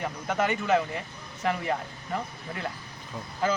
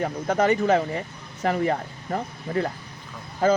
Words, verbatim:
ရမလို့တတလေးထိုးလိုက်အောင်လည်းစမ်းလို့ရတယ်နော်မတွေ့လားဟုတ်အဲ့တော့